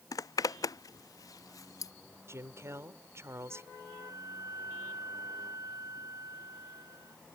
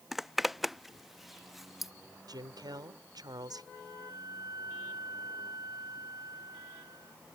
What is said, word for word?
Jim Kell, Charles